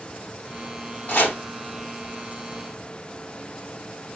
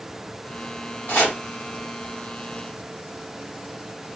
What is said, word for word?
(no speech)